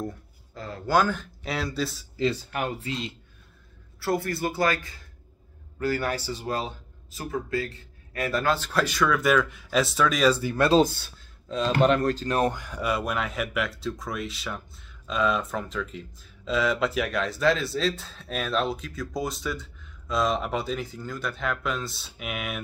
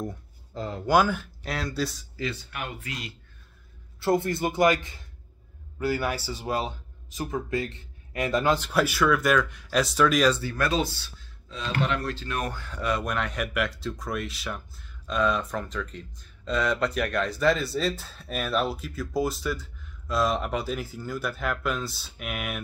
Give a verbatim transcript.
uh, one, and this is how the trophies look like. Really nice as well, super big, and I'm not quite sure if they're as sturdy as the medals, uh, but I'm going to know uh, when I head back to Croatia uh, from Turkey. Uh, but yeah guys, that is it, and I will keep you posted uh, about anything new that happens, and